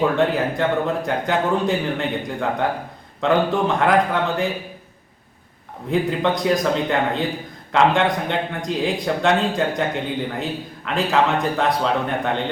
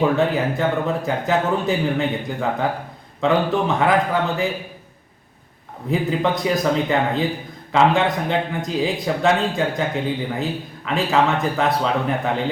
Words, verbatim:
Holder यांच्याबरोबर चर्चा करून ते निर्णय घेतले जातात. परंतु महाराष्ट्रामध्ये हे त्रिपक्षीय समित्या नाहीत, कामगार संघटनाची एक शब्दानेही चर्चा केलेली नाही आणि कामाचे तास वाढवण्यात आलेले